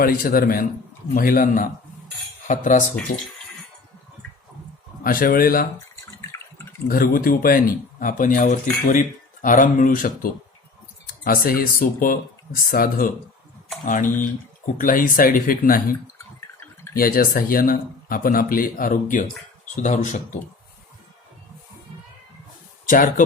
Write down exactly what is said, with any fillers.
दिवाळीच्या दरम्यान महिलांना हा त्रास होतो. अशा वेळेला घरगुती उपायांनी आपण यावरती त्वरित आराम मिळवू शकतो. असं हे सोपं, साधं आणि कुठलाही साईड इफेक्ट नाही, याच्या साह्यानं आपण आपले आरोग्य सुधारू शकतो. चार कप